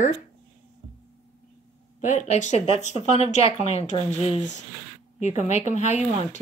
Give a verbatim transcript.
But like I said, that's the fun of jack-o'-lanterns, is you can make them how you want to.